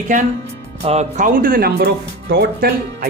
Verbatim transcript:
We can uh, count the number of total